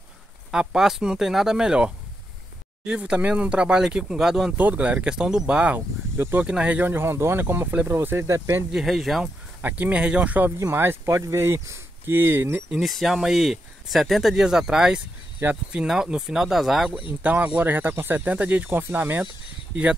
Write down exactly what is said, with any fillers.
a pasto não tem nada melhor. Eu também não trabalho aqui com gado o ano todo, galera, questão do barro. Eu tô aqui na região de Rondônia, como eu falei para vocês, depende de região. Aqui minha região chove demais, pode ver aí que iniciamos aí setenta dias atrás, já final, no final das águas. Então agora já está com setenta dias de confinamento e já